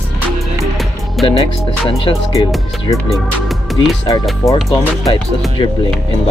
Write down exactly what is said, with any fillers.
The next essential skill is dribbling. These are the four common types of dribbling in